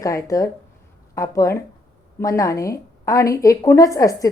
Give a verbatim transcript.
काय तर आपण मनाने आणि एकूणच अस्तित्व